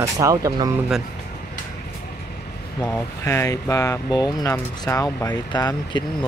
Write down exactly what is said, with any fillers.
sáu trăm năm mươi nghìn. Một, hai, ba, bốn, năm, sáu, bảy, tám, chín, mười.